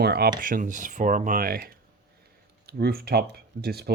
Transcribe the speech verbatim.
more options for my rooftop display.